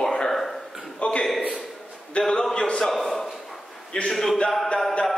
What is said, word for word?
or her. Okay, develop yourself. You should do that, that, that.